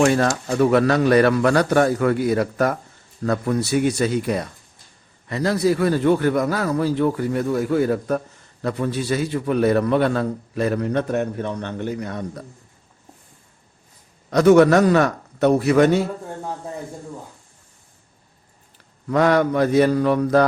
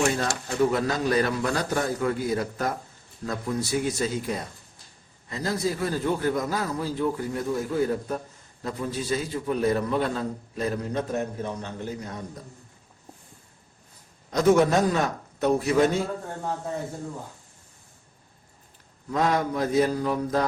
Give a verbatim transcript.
होइना अदुगा नंग लेरंबा नत्रा इखोगी इरक्ता नपुंसीगी चही कया है नंग से इखोइना जोखरिबा अंगांग अमोइन जोखरिमे अदुगा इखो इरक्ता नपुंसी चही चुप लेरंबगा नंग लेरमि नत्रा एन फिराउ नांगले मे आंदा अदुगा नंगना तौखिबनी मा मदियन लोमदा